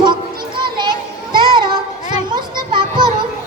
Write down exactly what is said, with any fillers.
ଭକ୍ତି କଲେ ତାର ସମସ୍ତ ପାପରୁ